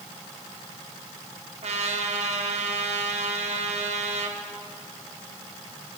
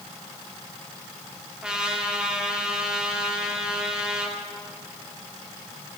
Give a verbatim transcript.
(no speech)